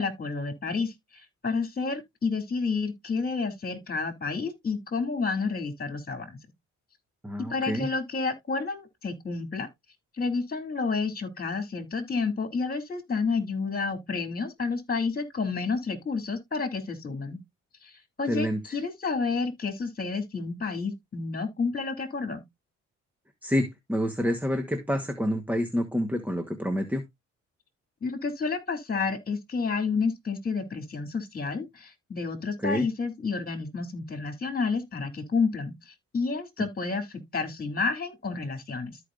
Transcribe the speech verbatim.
el Acuerdo de París para hacer y decidir qué debe hacer cada país y cómo van a revisar los avances. Y Ah, ok. para que lo que acuerdan se cumpla, revisan lo hecho cada cierto tiempo y a veces dan ayuda o premios a los países con menos recursos para que se sumen. Oye, Excelente. ¿quieres saber qué sucede si un país no cumple lo que acordó? Sí, me gustaría saber qué pasa cuando un país no cumple con lo que prometió. Lo que suele pasar es que hay una especie de presión social de otros Ok, países y organismos internacionales para que cumplan, y esto puede afectar su imagen o relaciones.